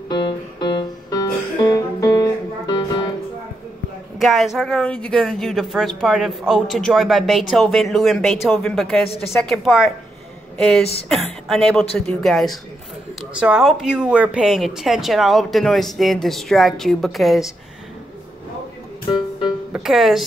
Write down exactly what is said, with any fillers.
Guys, I'm only gonna do the first part of Ode to Joy by Beethoven, Louis and Beethoven, because the second part is unable to do, guys. So I hope you were paying attention. I hope the noise didn't distract you, because because